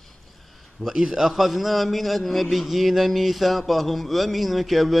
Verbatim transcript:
وَإِذْ أَخَذْنَا مِنَ النَّبِيِّينَ مِيثَاقَهُمْ وَمِنْكَ